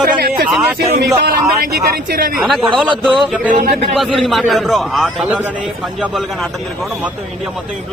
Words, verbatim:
గొడవలొద్దు big boss గురించి మాట్లాడారు. పంజాబ్ వాళ్ళు కానీ అడ్డం తిరగకుండా మొత్తం ఇండియా మొత్తం